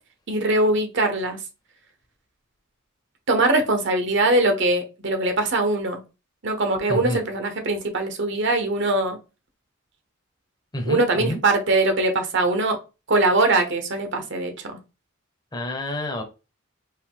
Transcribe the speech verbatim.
y reubicarlas. Tomar responsabilidad de lo que, de lo que le pasa a uno, ¿no? Como que uno uh-huh. es el personaje principal de su vida y uno, uh-huh. uno también uh-huh. es parte de lo que le pasa a uno, colabora a que eso le pase, de hecho. Ah,